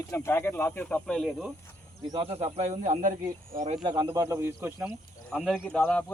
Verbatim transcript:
Packet last year supply లేదు, ఈ సంవత్సరం సప్లై ఉంది. అందరికీ రైతులకు అందుబాటులోకి తీసుకొచ్చినాము. అందరికీ దాదాపు